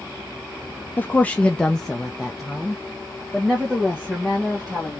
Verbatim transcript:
Of course she had done so at that time, but nevertheless her manner of telling